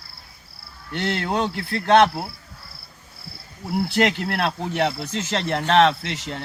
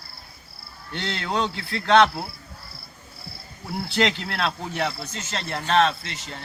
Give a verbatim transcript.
Eh, wewe ukifika hapo unicheki, mimi nakuja hapo. Sisi shajiandaa fresh yani.